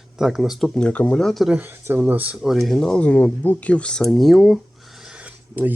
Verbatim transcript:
Так, наступні акумулятори. Це у нас оригінал з ноутбуків Sanyo.